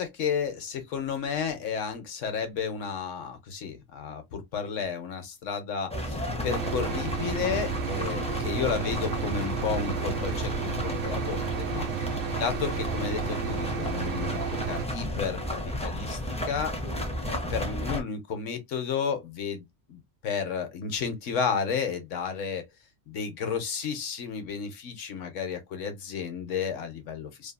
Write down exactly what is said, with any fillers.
che secondo me è anc sarebbe una così, a pourparlers, una strada percorribile, ehm, che io la vedo come un po' un colpo al cervello della botte, no, dato che come hai detto tu, un'epoca ipercapitalistica, per me l'unico metodo ve per incentivare e dare dei grossissimi benefici magari a quelle aziende a livello fis